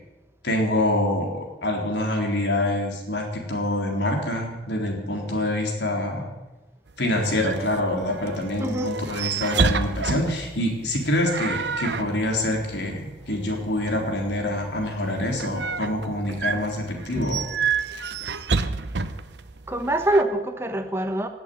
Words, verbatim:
Tengo algunas habilidades más que todo de marca desde el punto de vista financiero, claro, ¿verdad? Pero también un Ujú. punto de vista de comunicación. Y si crees que, que podría ser que, que yo pudiera aprender a, a mejorar eso, cómo comunicar más efectivo. Con base a lo poco que recuerdo,